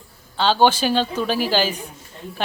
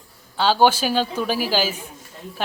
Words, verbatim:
ആഘോഷങ്ങൾ തുടങ്ങി ഗൈസ്.